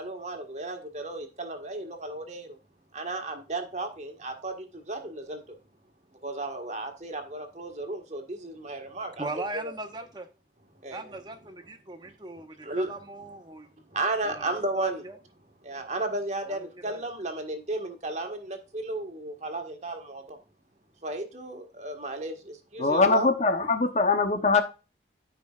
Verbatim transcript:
Maluma lo gobera gutero ikalla bay local odero ana I'm done talking. I thought you to that result because I, I said I'm going to close the room, so this is my remark. Well, I am Nazarta. I'm Nazarta. Ana, I'm the one. Yeah, أنا بس قاعد أتكلم لما ننتهي من كلامي نقفله وخلاص انتهى الموضوع. فأيتو معلش excuse. أنا قلت أنا قلت أنا قلت